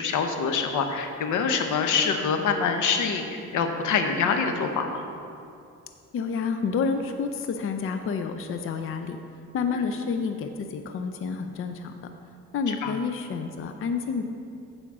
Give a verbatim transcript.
小组的时候啊，有没有什么适合慢慢适应，要不太有压力的做法吗？有呀，很多人初次参加会有社交压力，慢慢的适应，给自己空间很正常的。那你可是吧？以选择安静